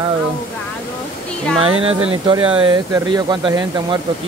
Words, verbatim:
Ahogado. Imagínense la historia de este río, cuánta gente ha muerto aquí.